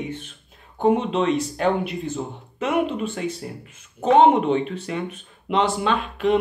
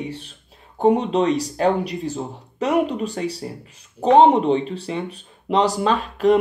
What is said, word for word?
isso. Como o dois é um divisor tanto do seiscentos como do oitocentos, nós marcamos